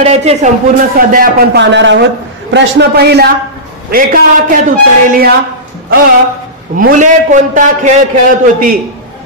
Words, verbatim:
चे संपूर्ण स्वाध्याय आपण पाहणार आहोत। प्रश्न पहिला, एका वाक्यात उत्तरे लिहा। अ, मुले कोणता खेळ खेळत होती?